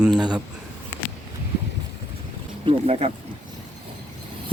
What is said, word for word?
นะครับหลุดแล้วครับ